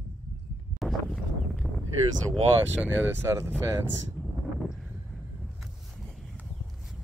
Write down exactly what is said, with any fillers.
Here's a wash on the other side of the fence.